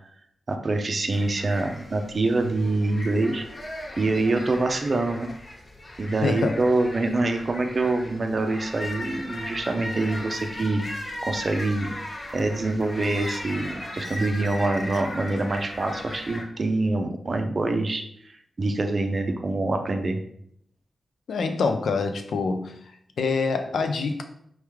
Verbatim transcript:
a proficiência nativa de inglês. E aí eu tô vacilando, né? E daí eu tô vendo aí como é que eu melhoro isso aí. E justamente aí você que consegue é, desenvolver essa questão do idioma de uma maneira mais fácil, acho que tem umas boas dicas aí, né, de como aprender. É, então, cara, tipo, é, a dica.